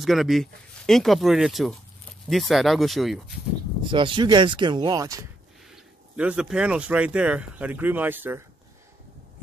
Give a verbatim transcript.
It's going to be incorporated to this side. I'll go show you. So as you guys can watch, there's the panels right there at the Greenmeister.